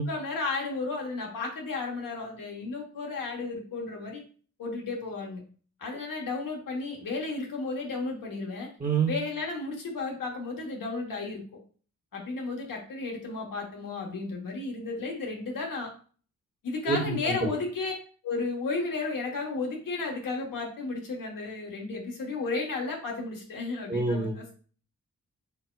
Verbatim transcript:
முக்கா மணி நேரம் ஆட் வரும். அதுல நான் பார்க்கிறதே அரை மணி நேரம். அதுல இன்னும் கூட ஆட் இருக்குன்ற மாரி போட்டுட்டே போவானுங்க. அதனால டவுன்லோட் பண்ணி வேலை இருக்கும்போதே டவுன்லோட் பண்ணிருவேன். ம். வேலையெல்லாம் முடிச்சு போய் பார்க்கும்போது அது டவுன்லோட் ஆகியிருக்கும். அப்படின்னும்போது டக்குனு எடுத்தோமா, பார்த்தோமா அப்படின்ற மாரி இருந்ததுல இந்த ரெண்டு தான் நான் இதுக்காக நேரம் ஒதுக்கியே ஒரு ஓய்வு நேரம் எனக்காக ஒதுக்கியே நான் இதுக்காக பார்த்து முடிச்சேங்க. அந்த ரெண்டு எபிசோடையும் ஒரே நாள்ல பார்த்து முடிச்சுட்டேன் அப்படின்ற மாரி ஓ! தான் சொ